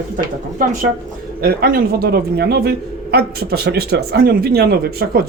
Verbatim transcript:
Tutaj taką planszę. Anion wodorowinianowy, a przepraszam jeszcze raz, anion winianowy przechodzi